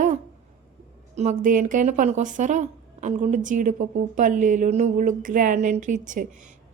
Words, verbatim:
మాకు దేనికైనా పనికొస్తారా అనుకుంటే జీడిపప్పు, పల్లీలు, నువ్వులు గ్రాండ్ ఎంట్రీ ఇచ్చాయి.